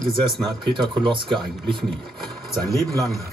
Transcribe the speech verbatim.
Gesessen hat Peter Koloske eigentlich nie. Sein Leben lang